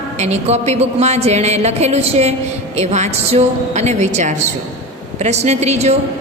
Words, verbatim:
એની copy બુકમાં જેણે લખેલું છે એ વાંચજો અને વિચારજો. પ્રશ્ન ત્રીજો,